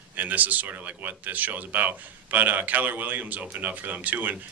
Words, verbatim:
and this is sort of like what this show is about. But uh, Keller Williams opened up for them too, and